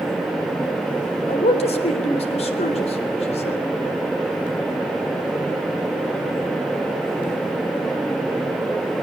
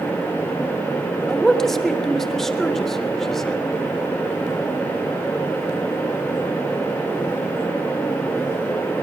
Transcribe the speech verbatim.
"I want to speak to Mister Sturgis," she said.